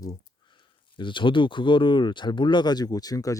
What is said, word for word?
그래서 저도 그거를 잘 몰라 가지고 지금까지